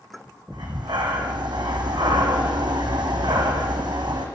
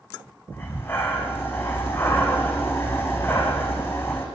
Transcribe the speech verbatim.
(no speech)